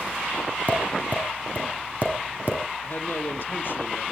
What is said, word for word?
I have no intention of